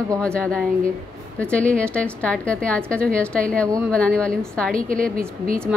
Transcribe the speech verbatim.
बहुत ज़्यादा आएंगे। तो चलिए हेयर स्टाइल स्टार्ट करते हैं। आज का जो हेयर स्टाइल है वो मैं बनाने वाली हूँ साड़ी के लिए बीच बीच